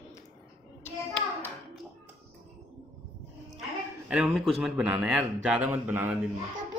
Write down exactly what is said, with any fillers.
अरे मम्मी कुछ मत बनाना यार, ज्यादा मत बनाना दिन में।